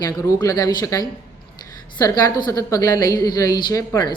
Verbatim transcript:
ક્યાંક રોક લગાવી શકાય. સરકાર તો સતત પગલાં લઈ રહી છે, પણ